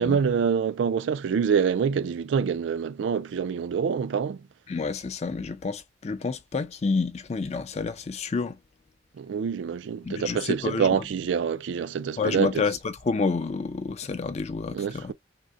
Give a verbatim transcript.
Yamal euh, n'aurait pas un gros salaire, parce que j'ai vu que Zaire Emery, qui a dix-huit ans, il gagne euh, maintenant euh, plusieurs millions d'euros hein, par an. Ouais, c'est ça, mais je pense, je pense pas qu'il. Je pense qu'il a un salaire, c'est sûr. Oui, j'imagine. Peut-être Mais je après, sais c'est pas, ses je, parents qui gèrent, euh, qui gèrent cet ouais, je aspect-là. Peut-être. m'intéresse pas trop, moi, au, au salaire des joueurs, Ouais, et cetera.